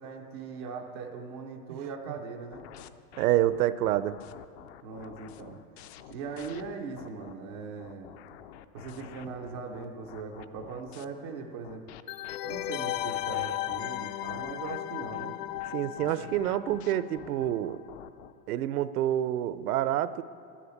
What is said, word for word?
Frente até o monitor e a cadeira, né? É, o teclado. Pronto, então. E aí é isso, mano. É... Você tem que analisar bem o que você vai comprar pra não se arrepender, por exemplo. Eu não sei muito se você se arrepende, mas eu acho que não, né? Sim, sim, acho que não, porque, tipo, ele montou barato